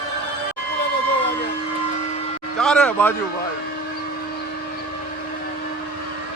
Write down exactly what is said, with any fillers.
ચારે બાજુ ભાઈ